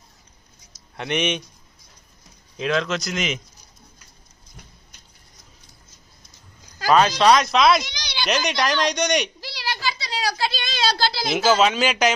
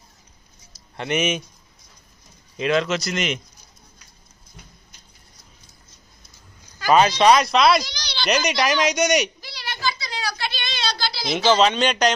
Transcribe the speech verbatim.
honey ఏడు వరకు వచ్చింది ఫాస్ట్ ఫాస్ట్ ఫాస్ట్ జల్దీ టైం అవుతుంది ఇంకా వన్ మినిట్ టైం